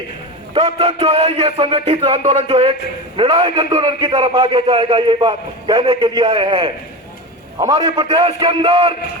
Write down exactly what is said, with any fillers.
तब तक जो है ये संगठित आंदोलन जो एक निर्णायक आंदोलन की तरफ आगे जाएगा, ये बात कहने के लिए आए हैं। हमारे प्रदेश के अंदर